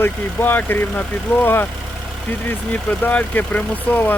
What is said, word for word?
Великий бак, рівна підлога, підвісні педальки, примусова